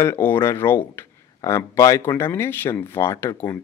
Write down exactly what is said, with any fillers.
or a road uh, by contamination, water contamination.